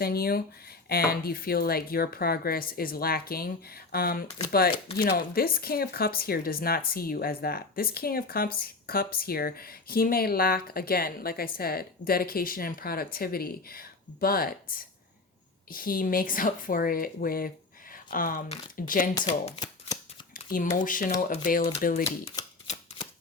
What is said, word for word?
than you and you feel like your progress is lacking. Um, but, you know, this King of Cups here does not see you as that. This King of Cups, cups here, he may lack, again, like I said, dedication and productivity, but he makes up for it with um, gentle, emotional availability.